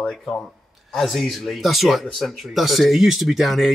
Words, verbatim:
They can't as easily That's get right. the Century. That's footage. It. It used to be down here.